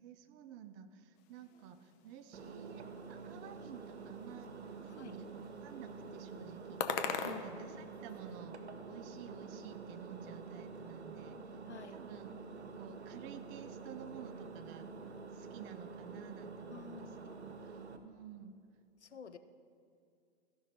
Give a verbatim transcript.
え、そうなんだ。なんか、私、赤ワインとかあんまはい。よくわかんなくて正直。なんか出されたものを美味しい美味しいって飲んじゃうタイプなんで、はい。多分こう軽いテイストのものとかが好きなのかななんて思いますけど。うん。そうです